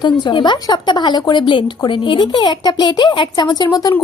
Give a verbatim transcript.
এবার সবটা ভালো করে ব্লেন্ড করে নিই। এদিকে একটা প্লেটে এক চামচের মতন